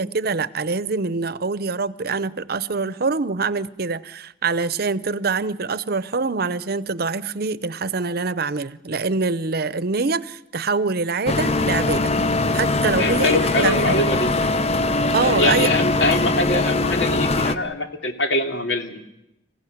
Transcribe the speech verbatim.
كده لا، لازم ان اقول يا رب انا في الاشهر الحرم وهعمل كده علشان ترضى عني في الاشهر الحرم، وعلشان تضاعف لي الحسنه اللي انا بعملها، لان ال- النيه تحول العاده لعباده حتى لو هي حلو فعلا حلو اه. جدا. اه يعني اي اهم اهم حاجه اهم حاجه تيجي انا ناحيه الحاجه اللي انا هعملها دي.